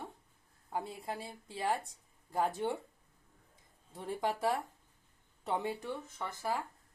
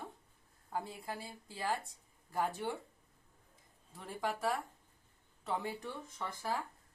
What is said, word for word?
আমি এখানে পেঁয়াজ, গাজর, ধনেপাতা, টমেটো, শসা